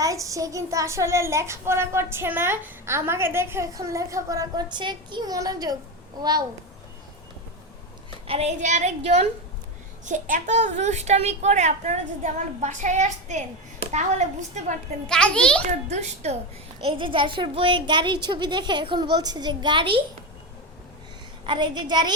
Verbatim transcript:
Guys সে কিন্তু আসলে লেখাপড়া করছে না, আমাকে দেখে এখন লেখাপড়া করছে, কি মনোযোগ, ওয়াও। আর এই যে আরেকজন, সে এত দুষ্টামি করে, আপনারা যদি আমার বাসায় আসতেন তাহলে বুঝতে পারতেন দুষ্ট। এই যে জারসুর বইয়ে গাড়ির ছবি দেখে এখন বলছে যে গাড়ি, আর এই যে গাড়ি